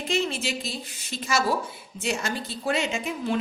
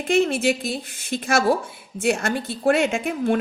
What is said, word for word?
নিজেকে শিখাবো যে আমি কি করে এটাকে মনে